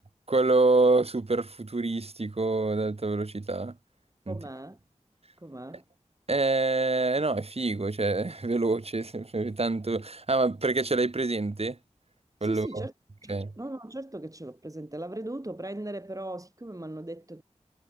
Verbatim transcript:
quello super futuristico ad alta velocità. Non ti- Com'è? Com'è? Eh, no, è figo, cioè, è veloce, sempre tanto... Ah, ma perché ce l'hai presente? Sì, Quello... sì, certo. Ok. No, no, certo che ce l'ho presente. L'avrei dovuto prendere, però siccome mi hanno detto